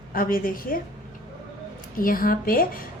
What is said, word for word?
अब ये देखिए यहाँ पे